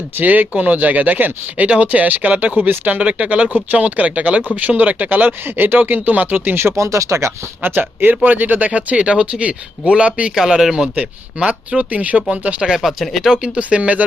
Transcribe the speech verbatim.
যে কোনো জায়গায়। দেখেন এটা হচ্ছে অ্যাশ কালারটা, খুব স্ট্যান্ডার্ড একটা কালার, খুব চমৎকার একটা কালার, খুব সুন্দর একটা কালার, এটাও কিন্তু মাত্র তিনশো পঞ্চাশ টাকা। আচ্ছা এরপরে যেটা দেখাচ্ছি এটা হচ্ছে কি গোলাপি কালারের মধ্যে, মাত্র তিনশো পঞ্চাশ টাকায় পাচ্ছেন, এটাও কিন্তু সেম মেজার